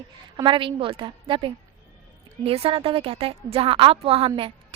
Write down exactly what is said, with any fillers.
हमारा विंग बोलता है, जहाँ पे निल्सन आता है वह कहता है जहाँ आप वहाँ मैं,